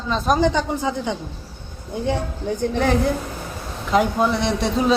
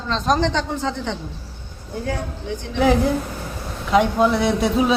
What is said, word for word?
আপনার সঙ্গে থাকুন, সাথে থাকুন। এই যে এই যে খাই ফল তেঁতুল